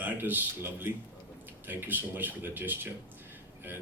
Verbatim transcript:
That is lovely. Thank you so much for that gesture.